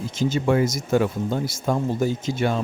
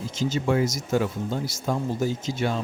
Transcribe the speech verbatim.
İkinci Bayezid tarafından İstanbul'da iki cami